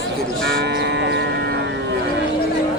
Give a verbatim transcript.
gösteriş.